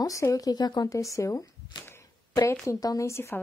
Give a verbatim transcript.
Não sei o que que aconteceu. Preto, então, nem se fala.